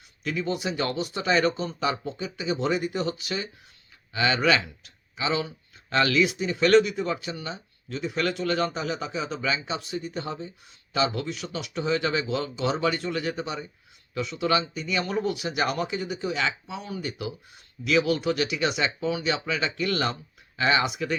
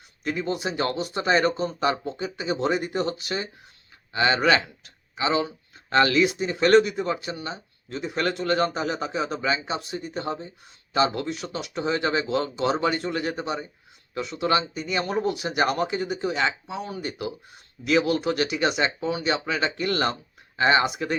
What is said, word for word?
তিনি বলছেন যে অবস্থাটা এরকম, তার পকেট থেকে ভরে দিতে হচ্ছে র্যান্ট, কারণ লিজ তিনি ফেলেও দিতে পারছেন না। যদি ফেলে চলে যান তাহলে তাকে হয়তো ব্যাংকরাপসি দিতে হবে, তার ভবিষ্যৎ নষ্ট হয়ে যাবে, ঘর বাড়ি চলে যেতে পারে। তো সুতরাং তিনি এমনও বলছেন যে আমাকে যদি কেউ এক পাউন্ড দিত, দিয়ে বলতো যে ঠিক আছে এক পাউন্ড দিয়ে আপনার এটা কিনলাম, আজকে থেকে